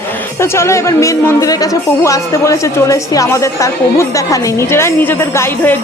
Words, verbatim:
তো চলো এবার মেন মন্দিরের কাছে প্রভু আসতে বলেছে, চলে এসেছি। আমাদের তার প্রভুর দেখা নেই, নিজেরাই নিজেদের গাইড হয়ে